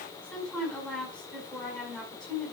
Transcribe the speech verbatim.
some time elapsed before I had an opportunity